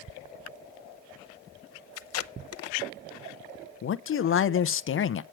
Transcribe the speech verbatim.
What do you lie there staring at?